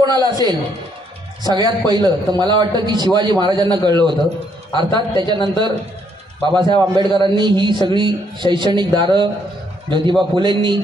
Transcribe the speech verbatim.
कोणाला असेल सगळ्यात पहिलं तर मला वाटतं की शिवाजी महाराजांना कळलं होतं. अर्थात त्याच्यानंतर बाबासाहेब आंबेडकरांनी ही सगळी शैक्षणिक दारं, ज्योतिबा फुलेंनी